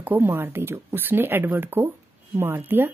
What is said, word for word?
को मार दे, जो उसने एडवर्ड को मार दिया।